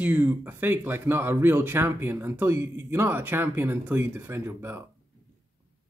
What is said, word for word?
you a fake, like not a real champion until you you're not a champion until you defend your belt.